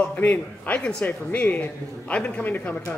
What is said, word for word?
I mean, I can say for me, I've been coming to Comic-Con